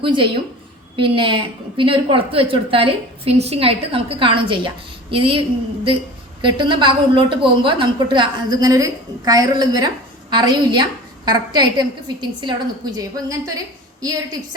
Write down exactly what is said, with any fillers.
ചെയ്യും. പിന്നെ പിന്നെ ഒരു കുളത്ത് വെച്ച് കൊടുത്താൽ ഫിനിഷിംഗ് ആയിട്ട് നമുക്ക് കാണുകയും ചെയ്യാം. ഇത് ഇത് കെട്ടുന്ന ഭാഗം ഉള്ളോട്ട് പോകുമ്പോൾ നമുക്കൊട്ട് അതിങ്ങനെ ഒരു കയറുള്ള വിവരം അറിയില്ല. കറക്റ്റായിട്ട് നമുക്ക് ഫിറ്റിങ്സിൽ അവിടെ നിൽക്കുകയും ചെയ്യും. അപ്പോൾ ഇങ്ങനത്തെ ഒരു ഈ ഒരു ടിപ്സ്